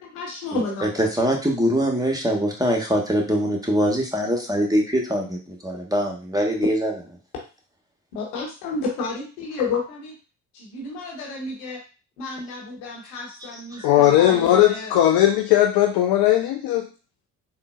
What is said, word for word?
اتفاقا تو گروه هم نوشتم، گفتم اگه خاطره بمونه تو بازی فردا فرید ای پی رو تارگت میکنه بهم، ولی دیگه زدم. با قصدم به فرید دیگه گفتم این چیزی منو داره میگه من نبودم هستم نیستم. آره ما رو کاور میکرد بعد با ما رای نمیداد.